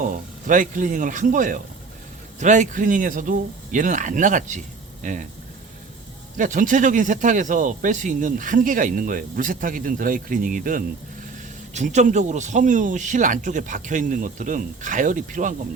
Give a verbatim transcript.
드라이 클리닝을 한 거예요. 드라이 클리닝에서도 얘는 안 나갔지. 예. 그러니까 전체적인 세탁에서 뺄 수 있는 한계가 있는 거예요. 물 세탁이든 드라이 클리닝이든 중점적으로 섬유 실 안쪽에 박혀 있는 것들은 가열이 필요한 겁니다.